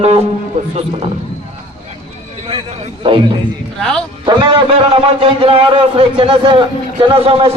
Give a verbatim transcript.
తొమ్మిదో పేరు నమోదు చేయించిన వారు శ్రీ చిన్న చిన్న సోమేశ్వర